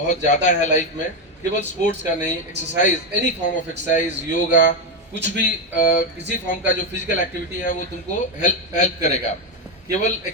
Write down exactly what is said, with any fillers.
बहुत ज़्यादा है लाइफ में, केवल स्पोर्ट्स का नहीं, exercise, any form of exercise, yoga, कुछ भी आ, किसी फॉर्म का जो फिजिकल एक्टिविटी है वो तुमको हेल्प हेल्प करेगा। केवल